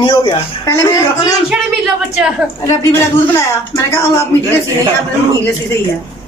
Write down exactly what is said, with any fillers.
नहीं हो गया। पहले मेरे को ना मिला बच्चा रबड़ी वाला दूध बनाया, मैंने कहा आप मीठी लस्सी नहीं, आप मीठी लस्सी सही है।